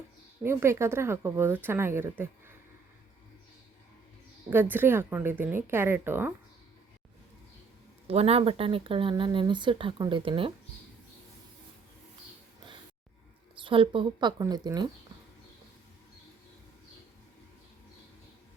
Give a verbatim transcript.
ನೀವು ಬೇಕಾದರೆ ಹಾಕ್ಕೋಬೋದು, ಚೆನ್ನಾಗಿರುತ್ತೆ. ಗಜ್ಜರಿ ಹಾಕ್ಕೊಂಡಿದ್ದೀನಿ, ಕ್ಯಾರೆಟು, ಒಣ ಬಟಾಣಿಗಳನ್ನು ನೆನೆಸಿಟ್ಟು ಹಾಕ್ಕೊಂಡಿದ್ದೀನಿ, ಸ್ವಲ್ಪ ಉಪ್ಪು ಹಾಕ್ಕೊಂಡಿದ್ದೀನಿ,